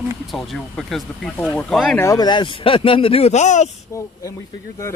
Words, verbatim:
He told you because the people were calling. Well, I know, but that's nothing to do with us. Well, and we figured that